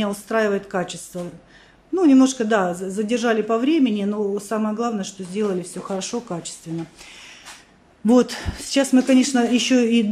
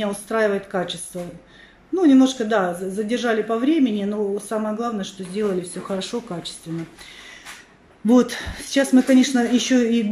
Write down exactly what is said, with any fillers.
Меня устраивает качество. Ну, немножко, да, задержали по времени, но самое главное, что сделали все хорошо, качественно. Вот, сейчас мы, конечно, еще и